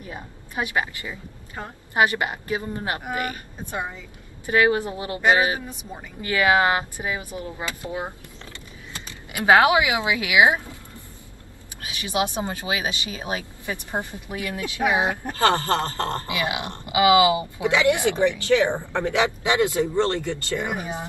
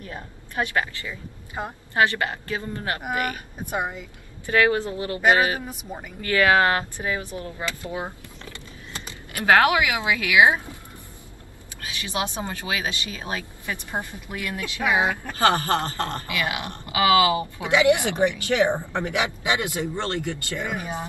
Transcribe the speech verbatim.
Yeah. How's your back, Sherry? Huh? How's your back? Give them an update. Uh, it's alright. Today was a little Better bit... Better than this morning. Yeah, today was a little rough for her. And Valerie over here, she's lost so much weight that she, like, fits perfectly in the chair. Ha, ha, ha. Yeah. Oh, poor But that Valerie. is a great chair. I mean, that that is a really good chair. Yeah.